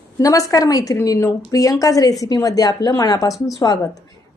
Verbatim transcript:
नमस्कार मैत्रिणींनो, प्रियंकाज रेसिपीमध्ये आपलं मनापासून स्वागत।